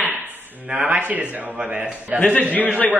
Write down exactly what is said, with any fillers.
Nah, my shit is over this. This is usually where